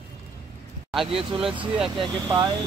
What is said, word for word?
আগিয়ে চলেছি একে একে পায়ে